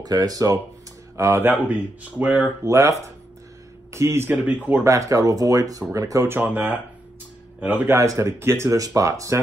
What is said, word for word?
Okay, so uh, that would be square left. Key's going to be quarterback's got to avoid, so we're going to coach on that. And other guys got to get to their spot.